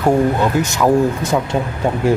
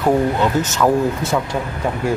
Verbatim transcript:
khu ở phía sau phía sau trong trong kia